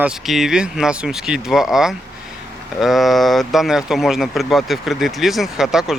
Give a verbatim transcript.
У нас в Києві на Сумській два А. Дане авто можна придбати в кредит-лізинг, а також